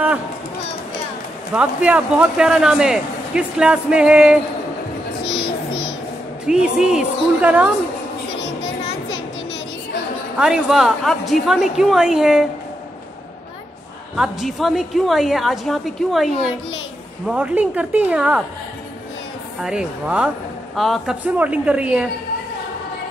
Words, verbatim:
भव्या, बहुत प्यारा नाम है। किस क्लास में है? Three C. स्कूल का नाम? अरे वाह, आप जीफा में क्यों आई हैं? आप जीफा में क्यों आई हैं? आज यहाँ पे क्यों आई हैं? मॉडलिंग करती हैं आप? अरे वाह, कब से मॉडलिंग कर रही हैं?